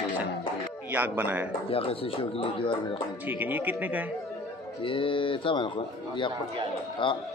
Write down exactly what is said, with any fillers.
ये आग बनाया है, ये आग शीशों के लिए दीवार में रखना। ठीक है, ये कितने का है? ये सब है। हाँ